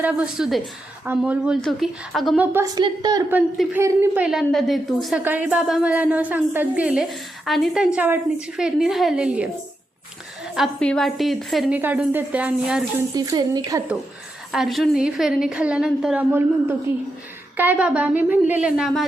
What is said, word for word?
बसू दे. अमोल बोलतो की अगं मग बसलेत तर, पण ती फेरणी पहिल्यांदा दे तू. सकाळी बाबा मला न सांगताच गेले आणि त्यांच्या वाटणीची फेरणी राहिलेली आहे. आप्पी वाटीत फेरणी काढून देते आणि अर्जुन ती फेरणी खातो. अर्जुन ही फेरणी खाल्ल्यानंतर अमोल म्हणतो की काय बाबा, मी म्हणलेले ना